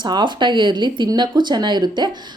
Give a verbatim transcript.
ಸಾಫ್ಟಾಗೇ ಇರಲಿ, ತಿನ್ನೋಕ್ಕೂ ಚೆನ್ನಾಗಿರುತ್ತೆ.